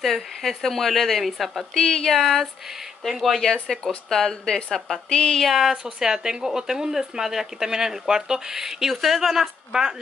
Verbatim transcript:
este, este mueble de mis zapatillas. Tengo allá ese costal de zapatillas. O sea, tengo, o tengo un desmadre aquí también en el cuarto. Y ustedes van a... Van,